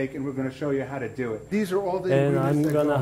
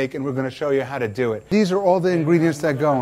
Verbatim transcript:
and we're going to show you how to do it. These are all the and ingredients I'm that go